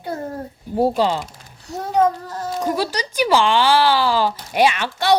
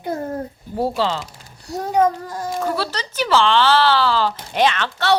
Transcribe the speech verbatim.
뭐가? 그거 뜯지 마. 애 아까워.